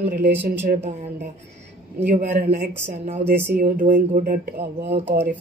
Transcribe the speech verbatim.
relationship and you were an ex and now they see you doing good at uh, work, or if